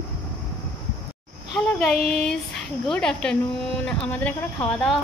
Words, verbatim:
Hello guys, good afternoon. আমাদের এখনো খাওয়া দাওয়া